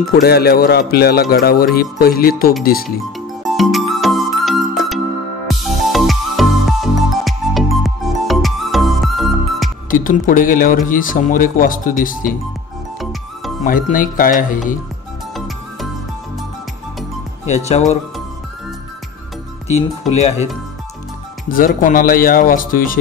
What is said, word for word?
पुढे आल्यावर आपल्याला गडावर ही पहिली तोफ दिसली। तिथून पुढे गेल्यावर ही समोर एक वास्तू दिसते, माहित नाही काय आहे ही। याच्यावर तीन फुले आहेत। जर कोणाला या वास्तूविषयी